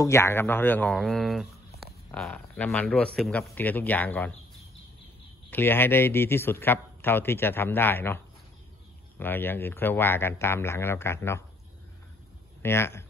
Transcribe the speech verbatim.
ทุกอย่างครับเนาะเรื่องของอ่าน้ำมันรั่วซึมครับเคลียร์ทุกอย่างก่อนเคลียร์ให้ได้ดีที่สุดครับเท่าที่จะทำได้เนาะเราอย่างอื่นค่อยว่ากันตามหลังแล้วกันเนาะเนี่ย